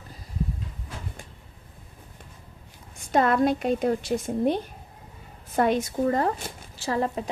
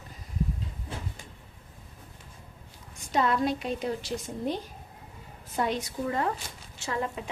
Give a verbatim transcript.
Star neck అయితే వచ్చేసింది. Size కూడా చాలా పెద్ద